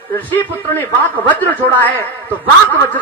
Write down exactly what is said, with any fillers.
ऋषि पुत्रों ने वाक वज्र छोड़ा है, तो वाक वज्र